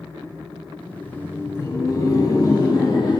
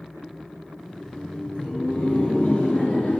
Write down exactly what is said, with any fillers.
(no speech)